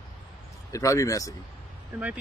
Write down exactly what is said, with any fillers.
It'd probably be messy. It might be.